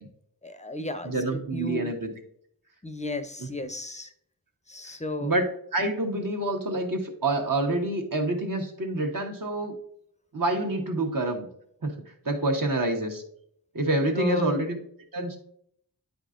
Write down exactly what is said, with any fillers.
Uh, yeah, so Janam Kundi and you, everything. yes, Mhm. yes. So, But I do believe also, like, if al- already everything has been written, so why you need to do Karam? The question arises. If everything has uh, already been written,